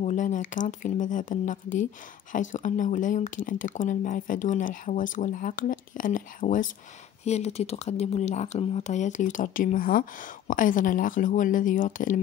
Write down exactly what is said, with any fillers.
لنا كانت في المذهب النقدي، حيث أنه لا يمكن أن تكون المعرفة دون الحواس والعقل، لأن الحواس هي التي تقدم للعقل معطيات ليترجمها، وأيضا العقل هو الذي يعطي